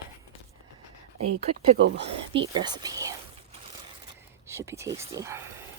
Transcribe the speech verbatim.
a quick pickled beet recipe. Should be tasty.